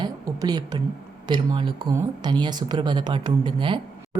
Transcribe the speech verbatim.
உப்பிலியப்பன் பெருமாளுக்கும் தனியாக சுப்பிரபாத பாட்டு உண்டுங்க.